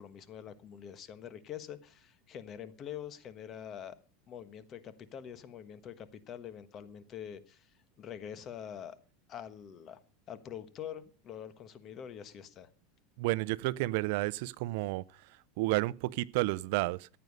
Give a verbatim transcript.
lo mismo de la acumulación de riqueza, genera empleos, genera movimiento de capital, y ese movimiento de capital eventualmente regresa al, al productor, luego al consumidor, y así está. Bueno, yo creo que en verdad eso es como jugar un poquito a los dados.